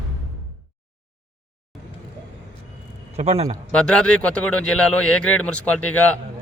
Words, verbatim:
చెప్పండి అన్న. భద్రాద్రి కొత్తగూడెం జిల్లాలో ఏ గ్రేడ్ మున్సిపాలిటీగా